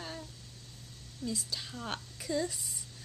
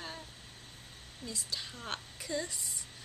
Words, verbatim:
Miss Tarkus